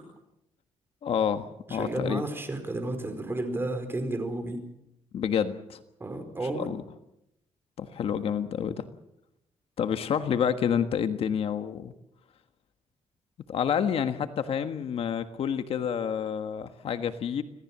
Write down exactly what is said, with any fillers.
اه اه شغال معانا في تقريبا. الشركة دلوقتي، الراجل ده كينج الأو بي. بجد؟ اه آه ما شاء والله. الله. طب حلو، جامد أوي ده. طب اشرح لي بقى كده انت ايه الدنيا و... على الأقل يعني حتى فاهم آه، كل كده حاجة فيه